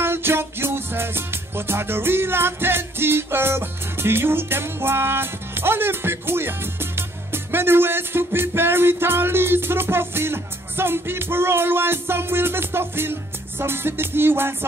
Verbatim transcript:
Drug users, but are the real authentic herb. The youth them want Olympic way. Many ways to prepare it all leads to the puffin. Some people roll while some will be stuffing. Some sip the tea while some